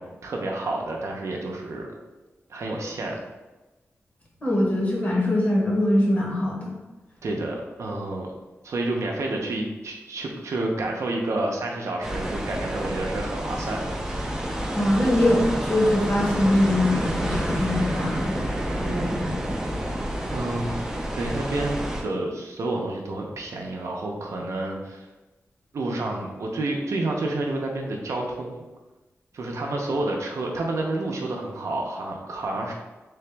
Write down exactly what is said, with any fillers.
特别好的，但是也就是很有限。那我觉得去感受一下人文是蛮好的。对的，嗯，所以就免费的去去去去感受一个三十小时的这个感觉，我觉得是很划算的。啊，那你有就是发现那边就是很大嗯，对，那边的所有东西都很便宜，然后可能路上我最最印象最深就是那边的交通，就是他们所有的车，他们那个路修的很好，好像好像是